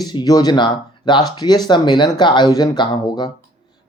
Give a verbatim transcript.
योजना राष्ट्रीय सम्मेलन का आयोजन कहाँ होगा?